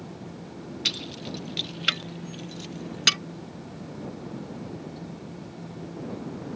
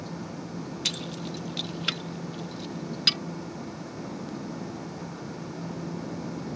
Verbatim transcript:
(no speech)